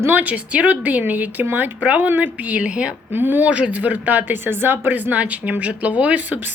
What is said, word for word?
Водночас ті родини, які мають право на пільги, можуть звертатися за призначенням житлової субсидії